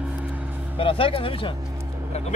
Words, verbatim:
Pero acérquense, bicha.